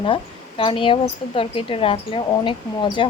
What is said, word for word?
না, কারণ এই অবস্থার তরকারিটা রাখলে অনেক মজা